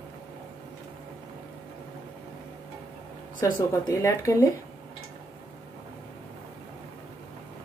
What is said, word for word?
सरसों का तेल ऐड कर ले।